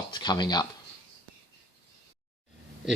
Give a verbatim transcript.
coming up.